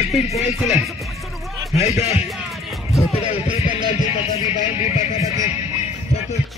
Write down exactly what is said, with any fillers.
Points sila. Haida. So, pinag-utripan natin magkabibang di pa kapatid.